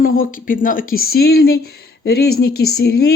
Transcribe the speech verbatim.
Кисільний, різні кисілі.